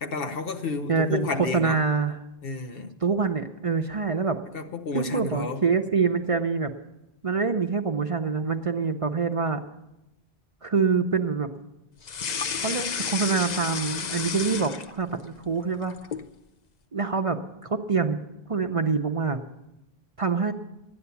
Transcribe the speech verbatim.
การตลาดเขาก็คือตัวผู้ใช่เป็นพันเองเนาะโฆษณาเออตัวพวกมันเนี่ยเออใช่แล้วแบบแล้วก็พวกโปรโมที่พูดบอก ชั่นเขา เค เอฟ ซี มันจะมีแบบมันไม่ได้มีแค่โปรโมชั่นเลยนะมันจะมีประเภทว่าคือเป็นเหมือนแบบเขาเรียกโฆษณาตามอันนี้ที่บอกโฆษณาตัดชูใช่ปะแล้วเขาแบบเขาเตรียมพวกเนี้ยมาดีมากๆทำให้